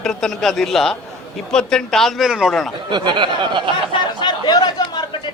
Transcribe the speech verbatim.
ಅಷ್ಟರ ತನಕ ಅದಿಲ್ಲ. ಇಪ್ಪತ್ತೆಂಟು ಆದಮೇಲೆ ನೋಡೋಣ.